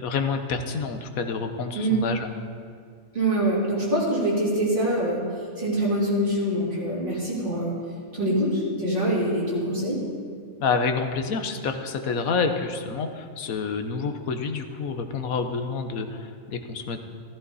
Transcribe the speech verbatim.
vraiment être pertinent en tout cas de reprendre ce Mmh. sondage, heu Ouais, ouais, donc je pense que je vais tester ça, heu, c'est une très bonne solution donc heu, merci pour, heu, ton écoute déjà et et ton conseil. Bah, avec grand plaisir, j'espère que ça t'aidera et que justement ce nouveau produit du coup répondra aux besoins de des consommateurs.